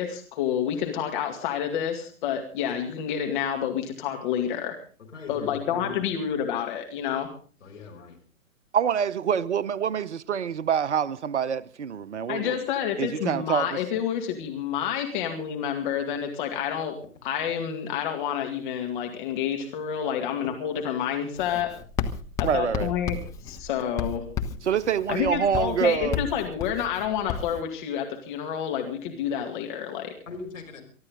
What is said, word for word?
It's cool. We can talk outside of this, but yeah, you can get it now, but we can talk later. Okay. But like, don't have to be rude about it, you know? Oh, yeah, right. I want to ask you a question. What what makes it strange about hollering somebody at the funeral, man? What, I just said if it's my, if it were to be my family member, then it's like I don't I'm I don't want to even like engage for real. Like I'm in a whole different mindset at right, that right, point. Right. So so let's say one of your homegirls. Okay. It's just like we're not. I don't want to flirt with you at the funeral. Like we could do that later. Like how do you take it?